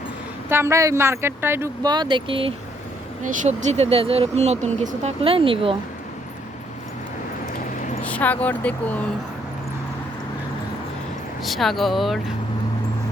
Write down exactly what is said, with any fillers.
তো আমরা ওই মার্কেটটায় ঢুকবো, দেখি সবজিতে দেয় যে এরকম নতুন কিছু থাকলে নিব। সাগর দেখুন, সাগর।